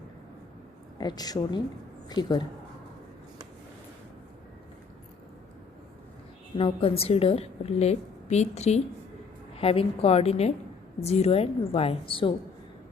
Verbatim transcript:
as shown in figure. Now consider let P three having coordinate zero and y. So